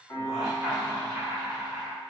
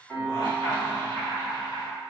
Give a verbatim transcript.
(no speech)